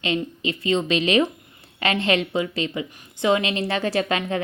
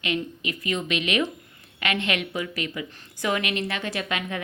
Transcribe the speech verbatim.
In if you believe and helpful people. So నేను ఇందాక చెప్పాను కదా